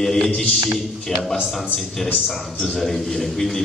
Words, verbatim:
etici che è abbastanza interessante, oserei dire, quindi